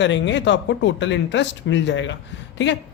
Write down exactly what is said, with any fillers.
करेंगे तो आपको टोटल इंटरेस्ट मिल जाएगा। ठीक है।